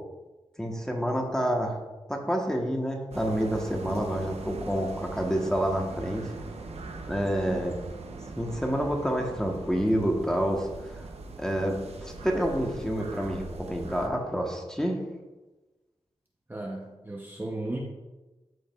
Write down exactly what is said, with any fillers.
Fim de semana tá, tá quase aí, né? Tá no meio da semana, mas já tô com, com a cabeça lá na frente. É, fim de semana eu vou estar mais tranquilo e tal. É, você teria algum filme pra me recomendar pra eu assistir? Cara, eu sou muito